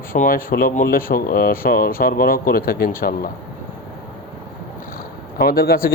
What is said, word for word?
সময় সুলভ মূল্যে সরবরাহ করে থাকি ইনশাআল্লাহ। আমাদের কাছে